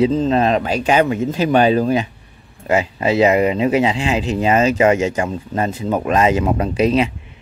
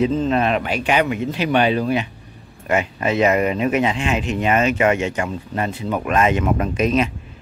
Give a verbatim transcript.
Dính bảy cái mà dính thấy mê luôn đó nha. Rồi bây giờ nếu cả nhà thấy hay thì nhớ cho vợ chồng nên xin một like và một đăng ký nha.